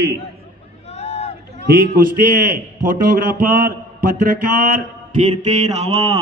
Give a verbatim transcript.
ही कुस्ती आहे. फोटोग्राफर, पत्रकार फिरते राहावा.